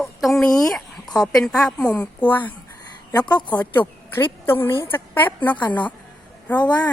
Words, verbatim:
ตรงนี้ขอเป็นภาพมุมกว้างแล้วก็ขอจบคลิปตรงนี้สักแป๊บเนาะค่ะเนาะเพราะว่า